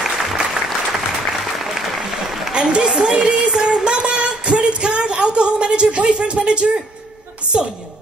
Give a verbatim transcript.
And this lady is our mama, credit card, alcohol manager, boyfriend manager, Sonia.